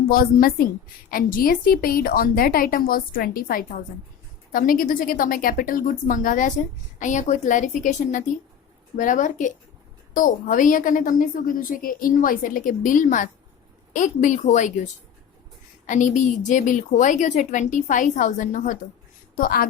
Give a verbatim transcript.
was missing and G S T paid on that item was twenty-five thousand. તમને કીધું છે કે તમે કેપિટલ ગુડ્સ મંગાવ્યા છે, અહીંયા કોઈ ક્લેરિફિકેશન નથી, બરાબર? કે તો હવે અહીંયા કને તમને શું કીધું છે કે ઇનવોઇસ એટલે કે બિલમાં એક બિલ ખોવાઈ ગયો છે અને બી જે બિલ ખોવાઈ ગયો છે ટ્વેન્ટી ફાઈવ થાઉઝન્ડનો હતો. તો આ